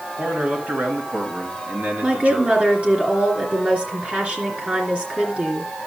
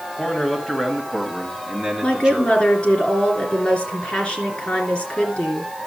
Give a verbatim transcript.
Coroner looked around the courtroom and then at the jury. My good mother did all that the most compassionate kindness could do